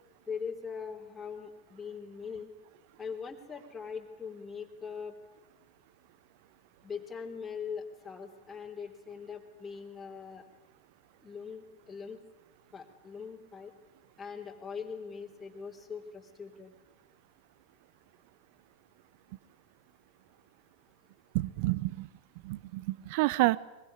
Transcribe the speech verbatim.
There is a have been many. I once uh, tried to make a bechamel sauce, and it's end up being a lum lumpy, lumpy and oily mess. It was so frustrated. Haha,